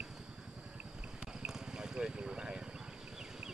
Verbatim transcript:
มาช่วยดูให้